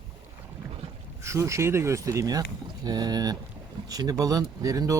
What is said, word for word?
Şu şeyi de göstereyim ya. Ee, şimdi balığın derinde